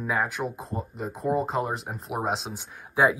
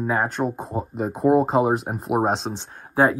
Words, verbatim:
natural, co the coral colors and fluorescence that